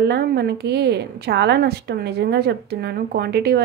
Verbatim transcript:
అలా మనకి చాలా నష్టం నిజంగా చెప్తున్నాను. క్వాంటిటీ